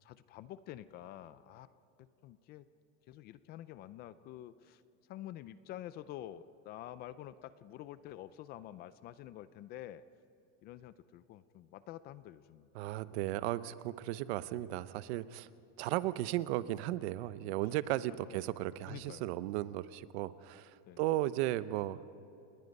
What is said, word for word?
자주 반복되니까 '아 그 좀 이게 계속 이렇게 하는 게 맞나?' 그 상무님 입장에서도 나 말고는 딱히 물어볼 데가 없어서 아마 말씀하시는 걸 텐데 이런 생각도 들고 좀 왔다 갔다 합니다 요즘은. 아 네. 아 그래서 꼭 그러실 것 같습니다. 사실 잘하고 계신 거긴 한데요. 이제 언제까지 또 계속 그렇게 하실 그니까요. 수는 없는 노릇이고 네. 또 이제 뭐